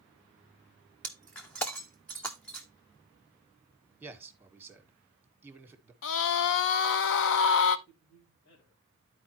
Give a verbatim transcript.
Yes, Bobby said. Even if it... Ah!